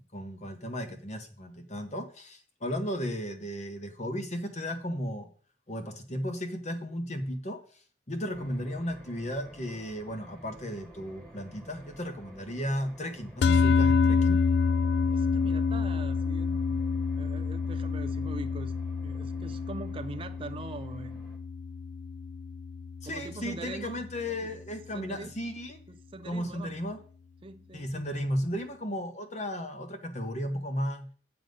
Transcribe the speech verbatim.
con, con el tema de que tenía cincuenta y tanto. Hablando de, de, de hobbies, si es que te das como, o de pasatiempo, si es que te das como un tiempito, yo te recomendaría una actividad que, bueno, aparte de tu plantita, yo te recomendaría trekking. No sé si ubicas el trekking. Es caminata, sí. Eh, eh, déjame ver si me ubico. Es, es, es como caminata, ¿no? Sí, sí, técnicamente es caminar. Sí, como senderismo. ¿No? Sí, sí. Sí, senderismo. Senderismo es como otra, otra categoría un poco más